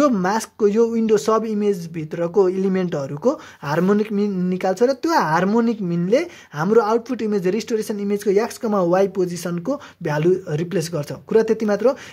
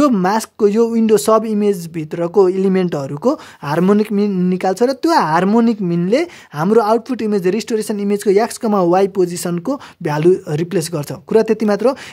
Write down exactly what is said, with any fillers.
यो मास्कको यो विन्डो सब इमेज भित्रको एलिमेन्टहरुको हार्मोनिक मिन निकाल्छ र त्यो हार्मोनिक मिनले हाम्रो output image restoration इमेजको x, y पोजिसनको value replace गर्छ। कुरा त्यति मात्र।